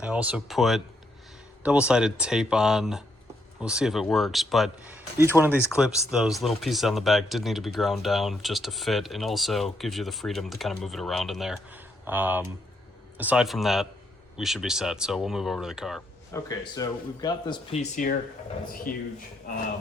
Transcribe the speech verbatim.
I also put double-sided tape on. We'll see if it works, but each one of these clips, those little pieces on the back did need to be ground down just to fit, and also gives you the freedom to kind of move it around in there. Um, aside from that, we should be set, so we'll move over to the car. Okay, so we've got this piece here. It's huge. Um,